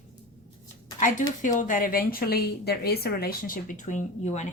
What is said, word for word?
I do feel that eventually there is a relationship between you and